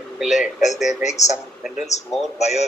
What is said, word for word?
millet, as they make some minerals more bio